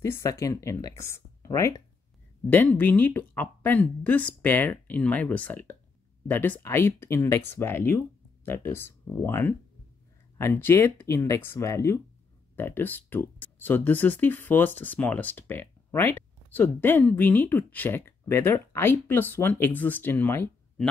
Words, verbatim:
the second index, right? Then we need to append this pair in my result. That is ith index value, that is one, and jth index value, that is two. So this is the first smallest pair, right? So then we need to check whether I plus one exists in my